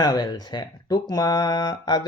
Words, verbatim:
આવેલ છે. ટૂંકમાં આ